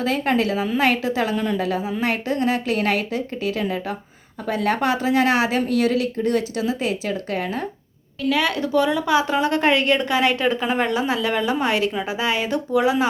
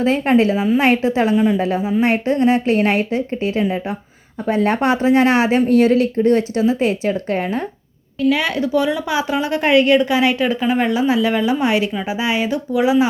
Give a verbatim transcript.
അതേ കണ്ടില്ല, നന്നായിട്ട് തിളങ്ങുന്നുണ്ടല്ലോ, നന്നായിട്ട് ഇങ്ങനെ ക്ലീനായിട്ട് കിട്ടിയിട്ടുണ്ട് കേട്ടോ. അപ്പോൾ എല്ലാ പാത്രവും ഞാൻ ആദ്യം ഈ ഒരു ലിക്വിഡ് വെച്ചിട്ടൊന്ന് തേച്ചെടുക്കുകയാണ്. പിന്നെ ഇതുപോലുള്ള പാത്രങ്ങളൊക്കെ കഴുകിയെടുക്കാനായിട്ട് എടുക്കണ വെള്ളം നല്ല വെള്ളം ആയിരിക്കണം കേട്ടോ. അതായത് ഉപ്പുവെള്ളം